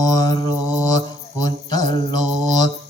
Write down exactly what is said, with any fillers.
โรพุทธโล